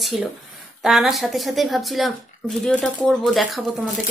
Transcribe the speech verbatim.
ছিল তা আনার সাথে সাথেই ভাবছিলাম ভিডিওটা করব, দেখাবো তোমাদেরকে।